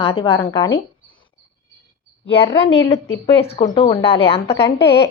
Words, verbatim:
ఆదివారం కానీ ఎర్ర నీళ్లు తిప్పేసుకుంటూ ఉండాలి. అంతకంటే